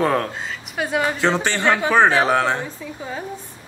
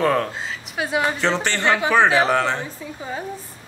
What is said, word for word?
Pô, te fazer uma visita. Que eu não tenho rancor dela, né? Uns cinco anos.